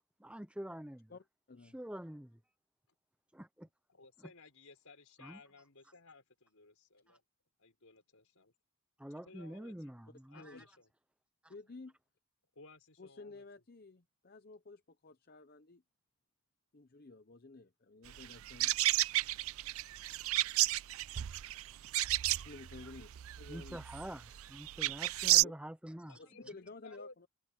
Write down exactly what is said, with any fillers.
من که رای نمیدم. چرا رای نمیدی؟ حسین اگه یه سر شهروند باشه حرف تو درسته. اگه دولتش نباشه حالا نمیدونم. جدی حسین نعمتی بعضی موقع خودش با کارت شهروندی اینجوری ها بازی نمی‌کنه. یعنی این که هست این که رفتی نده به حرف من.